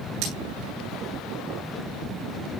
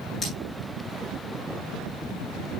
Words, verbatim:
(no speech)